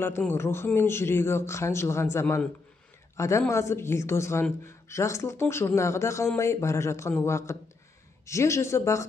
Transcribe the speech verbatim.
Олардың рухы мен жүрегі қан жылған заман. Адам азып ел тозған, жақсылықтың жұрнағы да қалмай бара жатқан уақыт. Жер жүзі бақыт